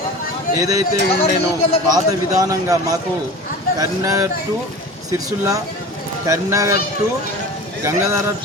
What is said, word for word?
ఏదైతే ఉండేనో పాత విధానంగా మాకు కరీంనగర్ టు సిరిసిల్ల, కరీంనగర్ టు గంగాధర